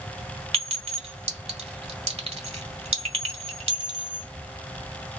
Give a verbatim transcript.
(no speech)